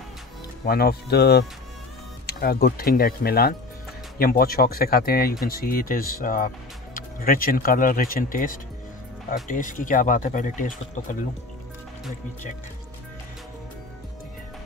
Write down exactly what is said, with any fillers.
one of the uh, good thing at Milan. ये हम बहुत शौक से खाते हैं. You can see it is uh, rich in color, rich in taste. uh, taste की क्या बात है, पहले taste तो कर लूँ. Let me check.